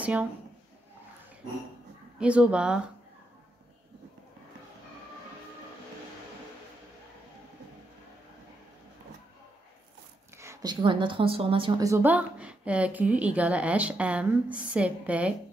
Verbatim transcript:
isobar باش كي عندنا ترانسفورماسيون isobar Q égale à H M C P